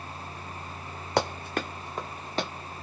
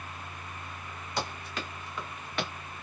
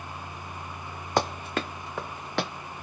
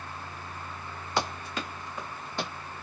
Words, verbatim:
(no speech)